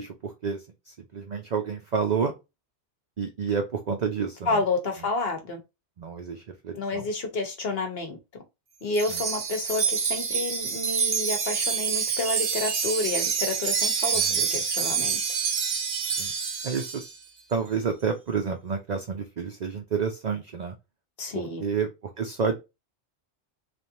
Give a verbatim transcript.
porque sim simplesmente alguém falou e e é por conta disso, né? Falou, tá falado. Não existe Não reflexão. existe o questionamento. E eu sou Sim. uma pessoa que sempre me apaixonei muito pela literatura, e a literatura sempre falou sobre Uhum. o questionamento. Sim. É isso, talvez até, por exemplo, na criação de filhos seja interessante, né, Sim. porque porque só